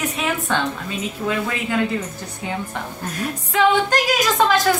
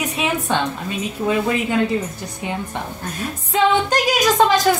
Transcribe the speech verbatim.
He's handsome. I mean, you, what are you going to do? He's just handsome. Uh-huh. So thank you just so much for